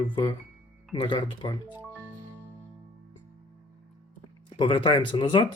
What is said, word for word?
в, на карту пам'яті. Повертаємося назад.